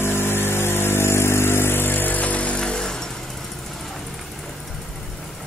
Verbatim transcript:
(no speech)